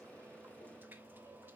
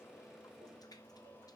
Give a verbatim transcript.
(no speech)